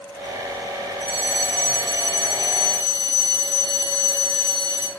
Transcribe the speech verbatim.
(no speech)